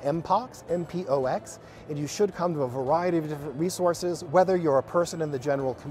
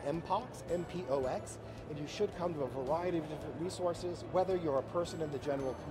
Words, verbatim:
M POX, M P O X, and you should come to a variety of different resources, whether you're a person in the general community